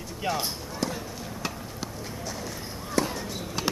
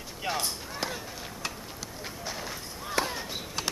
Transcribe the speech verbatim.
Chiaro.